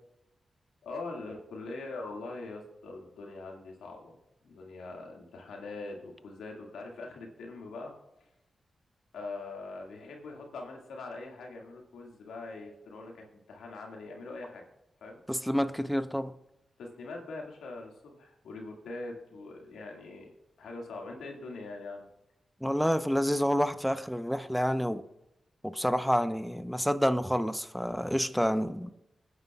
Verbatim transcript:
اه الكلية والله يا اسطى الدنيا عندي صعبة. الدنيا امتحانات وكوزات، وانت عارف في آخر الترم بقى آه بيحبوا يحطوا أعمال السنة على أي حاجة، يعملوا كويز بقى، يخترعوا لك امتحان عملي، يعملوا أي حاجة فاهم. تسليمات كتير طبعا. تسليمات بقى يا باشا الصبح وريبورتات، ويعني حاجة صعبة. انت ايه الدنيا يعني عندك؟ والله في اللذيذ، هو الواحد في آخر الرحلة يعني و... وبصراحة يعني ما صدق إنه خلص فقشطة يعني.